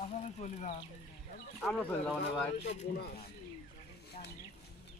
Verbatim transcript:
আমরা চলে যাবো না ভাই।